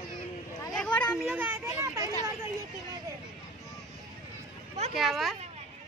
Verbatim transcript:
एक बार हम लोग आए थे ना, पहली बार तो ये किने थे। क्या हुआ?